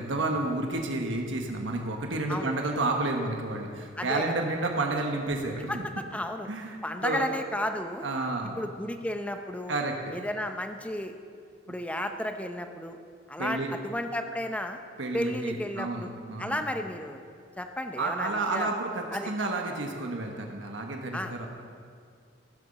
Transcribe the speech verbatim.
పెద్దవాళ్ళు ఊరికే చేరి ఏం చేసినా మనకి ఒకటి రెండు అవును. పండగలతో ఆపలేదు మనకి వాళ్ళు. అదే కదా! క్యాలెండర్ నిండా పండగలు నింపేశారు. అవును. సో పండగలనే కాదు. ఆ! ఇప్పుడు గుడికెళ్ళినప్పుడు, కరెక్ట్. ఏదైనా మంచి ఇప్పుడు యాత్రకెళ్ళినప్పుడు, అలా పెళ్ళిళ్ళు. అటువంటప్పుడైనా పెళ్ళిళ్ళకి. పెళ్ళిళ్ళకెళ్ళినప్పుడు, అవును. అలా అవును. మరి మీరు చెప్పండి అ ఏమైనా అలా అలా విషయాలు? అప్పుడు అది ఖచ్చితంగా అలాగే చేసుకొని వెళ్తానండి. అలాగే ఆ! ధరిస్తారు.